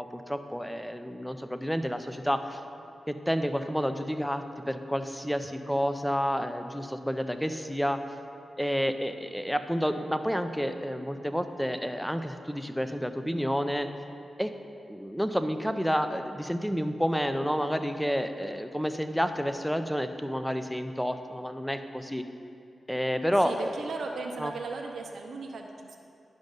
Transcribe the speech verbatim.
purtroppo è non so, probabilmente la società che tende in qualche modo a giudicarti per qualsiasi cosa, ehm, giusta o sbagliata che sia, e e e appunto ma poi anche, ehm, molte volte, ehm, anche se tu dici per esempio la tua opinione e, mhmm, non so, mi capita, ehm, di sentirmi un po' meno, no, magari che ehm, come se gli altri avessero ragione e tu magari sei in torto, no, ma non è così. Ehm, Sì, però perché loro pensano che no. la loro idea sia l'unica giusta.